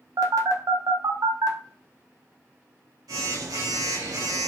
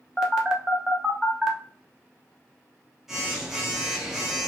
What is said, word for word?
(no speech)